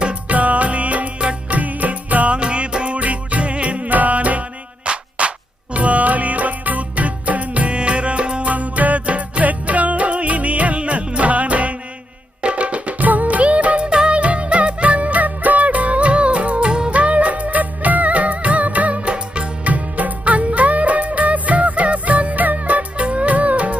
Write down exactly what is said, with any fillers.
தாலியும் கட்டி தாங்கி பிடிச்சேன் நானே வாலிப கூத்துக்கு நேரம் வந்தது வெட்கம் இனி என்ன நானே